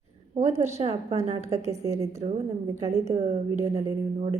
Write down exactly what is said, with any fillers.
ಹೋದ ವರ್ಷ ಅಪ್ಪ ನಾಟಕಕ್ಕೆ ಸೇರಿದ್ರು. ನಮಗೆ ಕಳೆದ ವಿಡಿಯೋನಲ್ಲಿ ನೀವು ನೋಡಿ